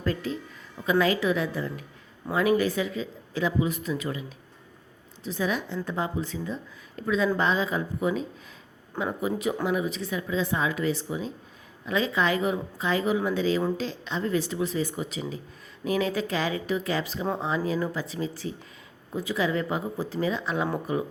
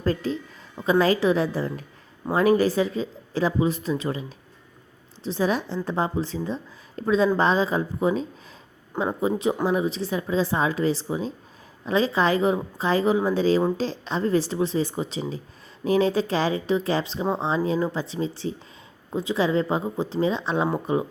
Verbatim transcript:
పెట్టి ఒక night వదిలేద్దామండి. Morning లేసరికి ఇలా పులుస్తుంది చూడండి. చూసారా ఎంత బాగా పులిసిందో. ఇప్పుడు దాన్ని బాగా కలుపుకొని మనం కొంచెం మన రుచికి సరిపడగా సాల్ట్ వేసుకొని, అలాగే కాయగూర కాయగూరల మన దగ్గర ఏముంటే అవి వెజిటబుల్స్ వేసుకోవచ్చండి. నేనైతే క్యారెట్, క్యాప్సికమ్, ఆనియన్, పచ్చిమిర్చి, కొంచెం కరివేపాకు, కొత్తిమీర, అల్లం ముక్కలు